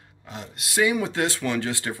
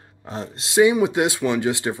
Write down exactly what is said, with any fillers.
Uh, same with this one, just different.